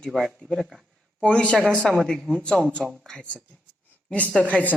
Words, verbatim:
जी वाढते बरं का. पोळीच्या घासामध्ये घेऊन चावून चावून खायचं, ते नुसतं खायचं